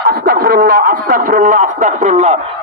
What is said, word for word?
আস্তাগফিরুল্লাহ আস্তাগফিরুল্লাহ আস্তাগফিরুল্লাহ।